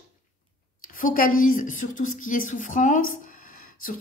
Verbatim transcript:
focalise sur tout ce qui est souffrance,